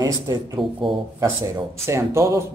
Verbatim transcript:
este truco casero. Sean todos